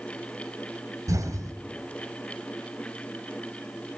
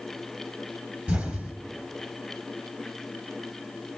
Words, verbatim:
(no speech)